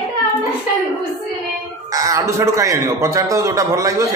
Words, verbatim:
आडू साडू कहीं आण पचार तो जोटा भल लगे